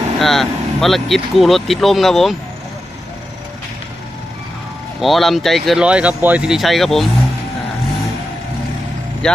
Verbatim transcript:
อ่าภารกิจกู้รถติดลมครับผมหมอลำใจเกินร้อยครับบอยสิริชัยครับผม